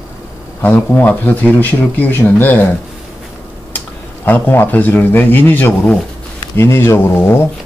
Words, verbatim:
바늘구멍 앞에서 뒤로 실을 끼우시는데 바늘구멍 앞에서 이러는데 인위적으로 인위적으로